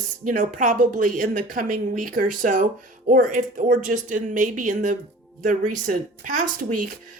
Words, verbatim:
you know, probably in the coming week or so, or if, or just in maybe in the, the recent past week,